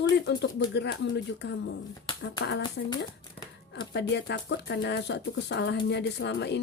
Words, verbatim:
sulit untuk bergerak menuju kamu. Apa alasannya? Apa dia takut karena suatu kesalahannya dia selama ini?